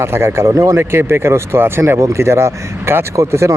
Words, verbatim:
না থাকার কারণে অনেকে বেকারত্ব আছেন এবং কি যারা কাজ করতেছেন